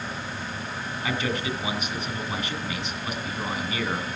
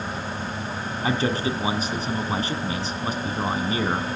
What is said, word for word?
I've judged it once that single-ply shipmates must be drawing near.